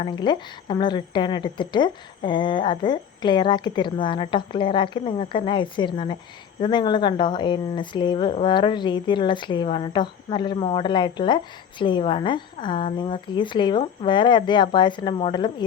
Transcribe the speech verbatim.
ആണെങ്കിൽ നമ്മൾ റിട്ടേൺ എടുത്തിട്ട് അത് ക്ലിയറാക്കി തരുന്നതാണ് കേട്ടോ. ക്ലിയറാക്കി നിങ്ങൾക്ക് തന്നെ അയച്ചു തരുന്നതാണ്. ഇത് നിങ്ങൾ കണ്ടോ, സ്ലീവ് വേറൊരു രീതിയിലുള്ള സ്ലീവാണ് കേട്ടോ. നല്ലൊരു മോഡലായിട്ടുള്ള സ്ലീവാണ്. നിങ്ങൾക്ക് ഈ സ്ലീവും വേറെ അതേ അബായസിൻ്റെ മോഡലും